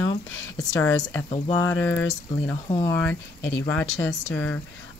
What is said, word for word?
It stars Ethel Waters, Lena Horne, Eddie Rochester,